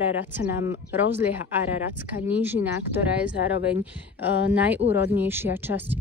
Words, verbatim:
Ararat sa nám rozlieha Araratská nížina, ktorá je zároveň uh, najúrodnejšia časť